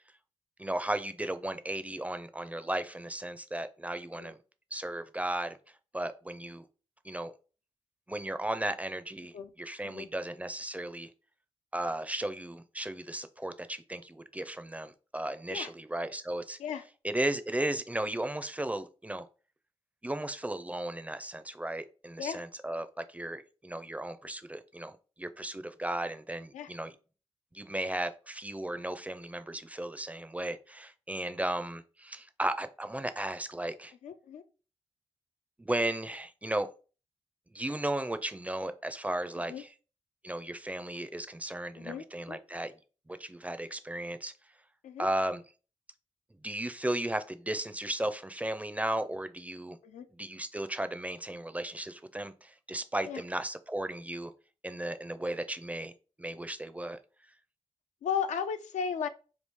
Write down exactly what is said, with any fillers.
you know, how you did a one eighty on on your life in the sense that now you want to serve God, but when you, you know, when you're on that energy, Mhm, your family mhm. doesn't necessarily uh show you show you the support that you think you would get from them uh Yeah, initially, right? So it's yeah, it is it is, you know, you almost feel a, you know, you almost feel alone in that sense, right? In the yeah, sense of like your, you know, your own pursuit of, you know, your pursuit of God, and then, yeah. you know, you may have few or no family members who feel the same way. And um I I, I want to ask, like, Mhm, mhm, when, you know, you knowing what you know as far as like, mhm, you know, your family is concerned and mhm, everything mhm, like that, what you've had to experience, mhm, um do you feel you have to distance yourself from family now, or do you mhm. do you still try to maintain relationships with them despite Yeah. them not supporting you in the in the way that you may may wish they would? Well, I would say, like